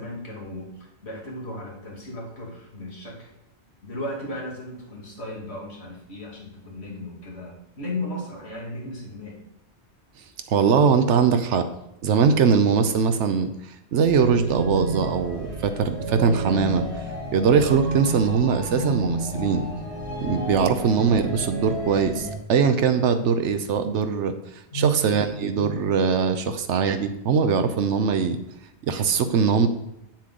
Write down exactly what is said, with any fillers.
زمان كانوا بيعتمدوا على التمثيل اكتر من الشكل، دلوقتي بقى لازم تكون ستايل بقى ومش عارف ايه عشان تكون نجم وكده، نجم مسرح يعني نجم سينمائي. والله وانت عندك حق. زمان كان الممثل مثلا زي رشدي أباظة أو فاتن فاتن حمامة يقدروا يخلوك تنسى إن هم أساسا ممثلين، بيعرفوا إن هم يلبسوا الدور كويس أيا كان بقى الدور إيه، سواء دور شخص غني، دور آه، شخص عادي، هم بيعرفوا إن هم ي- يحسسوك إن هم